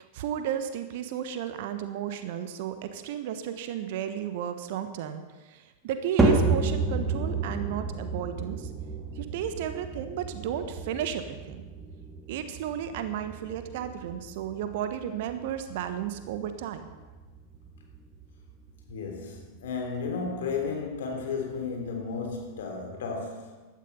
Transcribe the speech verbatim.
Food is deeply social and emotional, so extreme restriction rarely works long term. The key is portion control and not avoidance. You taste everything but don't finish everything. Eat slowly and mindfully at gatherings so your body remembers balance over time. Yes, and you know, craving confused me in the most uh, tough.